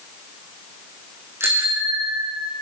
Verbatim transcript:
(no speech)